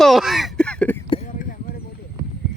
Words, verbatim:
to.